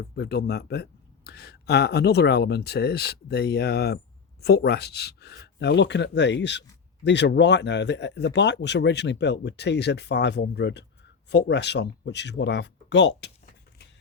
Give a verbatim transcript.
we've done that bit. Uh, another element is the uh, footrests. Now looking at these, these are right now, the, the bike was originally built with T Z five hundred footrests on, which is what I've got.